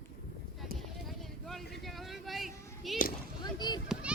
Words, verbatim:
ભાઈ